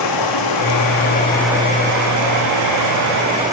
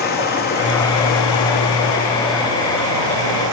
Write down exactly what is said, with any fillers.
(no speech)